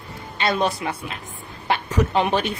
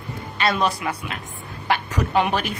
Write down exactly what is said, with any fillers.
and lost muscle mass, but put on body